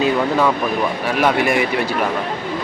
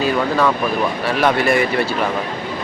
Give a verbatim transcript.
நீர் வந்து நாற்பது ரூபா. நல்லா விலை ஏற்றி வச்சுக்கலாங்க.